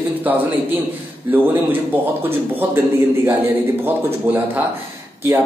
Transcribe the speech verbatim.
लेकिन दो हज़ार अठारह लोगों ने मुझे बहुत कुछ बहुत गंदी गंदी गालियां दी थी, बहुत कुछ बोला था कि आप